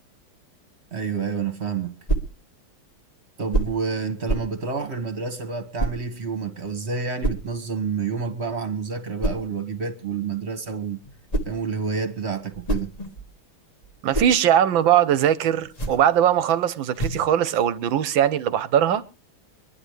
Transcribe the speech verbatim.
ايوه ايوه انا فاهمك. طب وانت لما بتروح من المدرسة بقى بتعمل ايه في يومك، او ازاي يعني بتنظم يومك بقى مع المذاكرة بقى والواجبات والمدرسة وال... فاهم، والهوايات بتاعتك وكده؟ مفيش يا عم، بقعد اذاكر وبعد بقى ما اخلص مذاكرتي خالص او الدروس يعني اللي بحضرها،